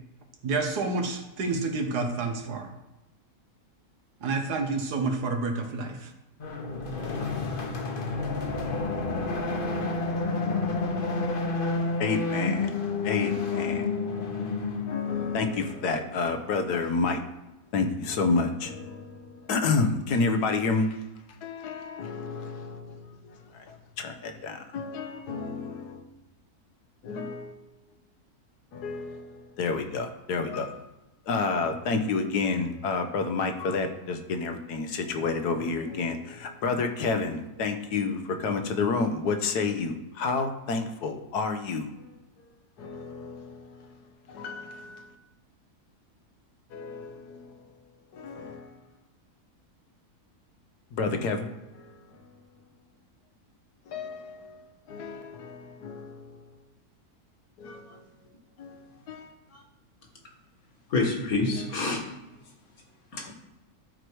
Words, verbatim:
There are so much things to give God thanks for. And I thank you so much for the breath of life. Amen. Amen. Thank you for that, uh, Brother Mike. Thank you so much. Can everybody hear me? All right, turn that down. There we go. There we go. Uh, thank you again, uh, Brother Mike, for that. Just getting everything situated over here again. Brother Kevin, thank you for coming to the room. What say you? How thankful are you? Brother Kevin? Grace and peace.